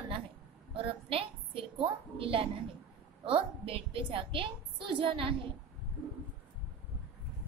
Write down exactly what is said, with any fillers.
करना है और अपने सिर को हिलाना है और बेड पे जाके सो जाना है।